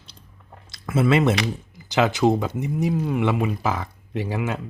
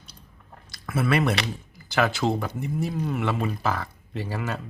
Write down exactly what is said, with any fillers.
มันไม่เหมือนชาชูแบบนิ่มๆละมุนปากอย่างนั้นนะ